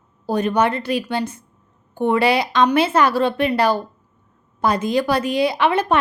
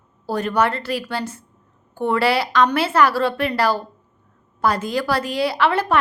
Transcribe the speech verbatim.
ഒരുപാട് ട്രീറ്റ്മെൻറ്റ്സ്, കൂടെ അമ്മയും സാഗറും ഒക്കെ ഉണ്ടാവും. പതിയെ പതിയെ അവൾ